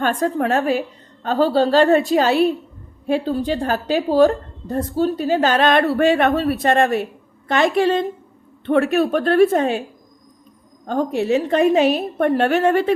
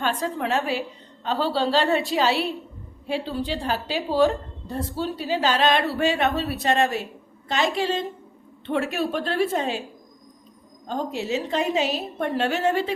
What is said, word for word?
हसत म्हणावे, अहो गंगाधरची आई, हे तुमचे धाकटे पोर धसकून तिने दाराआड उभे राहून विचारावे, काय केलेन? थोडके उपद्रवीच आहे. अहो केलेन काही नाही, पण नवे नवे ते